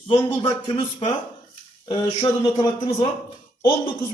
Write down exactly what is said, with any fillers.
Zonguldak Kömürspa. Ee, şu adım nota baktığımız zaman on dokuz